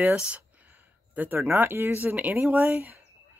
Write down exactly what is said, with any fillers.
this that they're not using anyway.